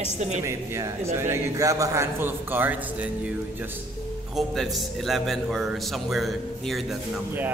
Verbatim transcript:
Estimate. Estimate, yeah. eleven. So like you grab a handful of cards, then you just hope that's eleven or somewhere near that number. Yeah.